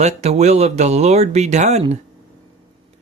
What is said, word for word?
Let the will of the Lord be done.